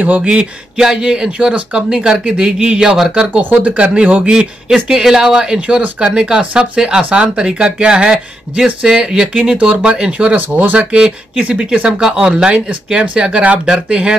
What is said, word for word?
होगी, क्या ये इंश्योरेंस कंपनी करके देगी या वर्कर को खुद करनी होगी। इसके अलावा इंश्योरेंस करने का सबसे आसान तरीका क्या है जिससे यकीनी तौर पर इंश्योरेंस हो सके। किसी भी किस्म का ऑनलाइन स्कैम से अगर आप डरते हैं